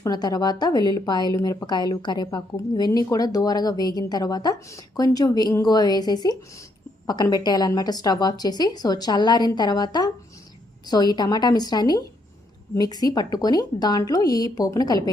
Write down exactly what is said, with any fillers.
వేసుకున్న తర్వాత వెల్లుల్లిపాయలు, మిరపకాయలు, కరివేపాకు ఇవన్నీ కూడా దోరగా వేగిన తర్వాత కొంచెం ఇంగువ వేసేసి పక్కన పెట్టేయాలన్నమాట, స్టవ్ ఆఫ్ చేసి. సో చల్లారిన తర్వాత సో ఈ టమాటా మిశ్రాన్ని మిక్సీ పట్టుకొని దాంట్లో ఈ పోపును కలిపే